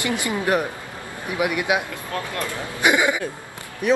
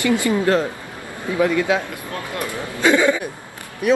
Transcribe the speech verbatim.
轻轻的，你把这个蛋。